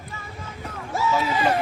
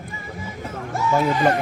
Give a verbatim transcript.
Bang ngeblok.